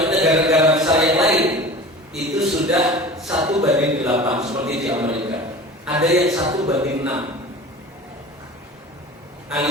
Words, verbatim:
negara-negara besar yang lain itu sudah satu banding delapan seperti di Amerika. Ada yang satu banding enam.